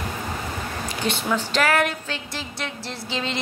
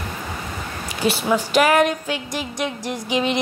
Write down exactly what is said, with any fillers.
Christmas Daddy, big dig dig, just give me